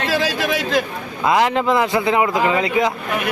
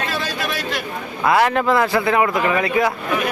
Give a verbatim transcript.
ആരെന്നെ ഇപ്പൊ നഷ്ടത്തിനാ കൊടുത്തിക്കണം കളിക്കുക.